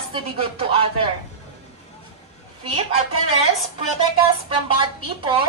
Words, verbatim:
to be good to other. Fifth, our parents protect us from bad people